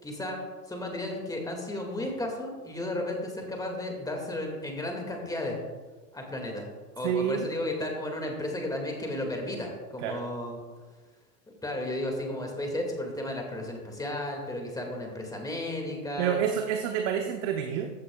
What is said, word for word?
Quizás son materiales que han sido muy escasos y yo de repente ser capaz de dárselo en, en grandes cantidades al planeta. O, sí. o por eso digo que está como en una empresa que también que me lo permita. Como, claro. claro, yo digo así como SpaceX por el tema de la exploración espacial, pero quizás alguna empresa médica. Pero eso, ¿eso te parece entretenido?